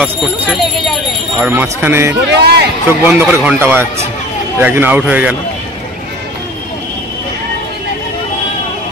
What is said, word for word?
Pass করছে আর মাঝখানে চোখ বন্ধ করে ঘন্টা বাজাচ্ছে। একজন আউট হয়ে গেল।